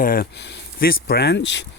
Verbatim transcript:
uh, this branch